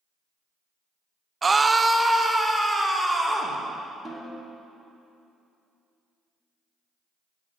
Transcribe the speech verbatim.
(no speech)